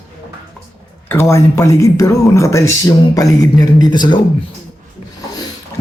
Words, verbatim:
Kagawa niyang paligid pero nakatiles yung paligid niya rin dito sa loob.